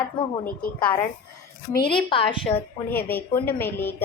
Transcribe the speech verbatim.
आत्मा होने के कारण मेरे पार्षद उन्हें वैकुंठ में ले गए।